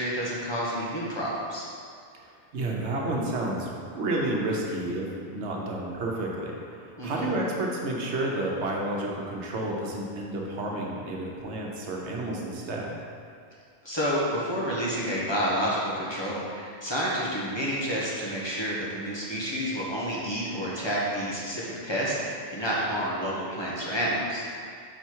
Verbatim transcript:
It doesn't cause any new problems. Yeah, that one sounds really risky if not done perfectly. How do hmm experts make sure the biological control doesn't end up harming native plants or animals instead? So, before releasing a biological control, scientists do many tests to make sure that the new species will only eat or attack the specific pest and not harm local plants or animals.